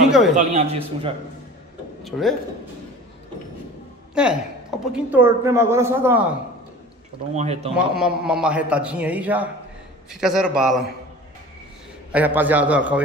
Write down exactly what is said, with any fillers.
Fica, velho. Alinhado disso já. Deixa eu ver. É, tá um pouquinho torto mesmo. Agora é só dar uma... Deixa eu dar uma retão. Uma, uma, uma marretadinha aí já fica zero bala. Aí, rapaziada, ó,